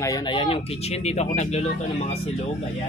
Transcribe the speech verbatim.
Ngayon, ayan yung kitchen. Dito ako nagluluto ng mga silog. Ayan.